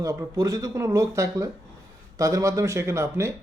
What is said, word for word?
আপনার পরিচিত কোনো লোক থাকলে তাদের মাধ্যমে সেখানে আপনি